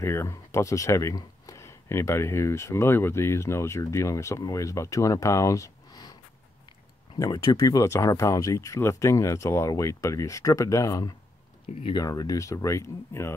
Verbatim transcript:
here. Plus it's heavy. Anybody who's familiar with these knows you're dealing with something that weighs about two hundred pounds. Now with two people, that's one hundred pounds each lifting. That's a lot of weight. But if you strip it down, you're going to reduce the rate, you know,